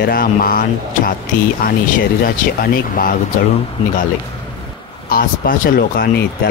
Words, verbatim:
चेहरा, मान, छाती आणि शरीराचे अनेक भाग जळून निघाले. आसपासच्या लोकांनी त्याला